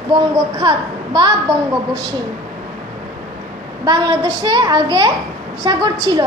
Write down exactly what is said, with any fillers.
বঙ্গখাত বা বঙ্গোপসাগর। বাংলাদেশে আগে সাগর ছিল।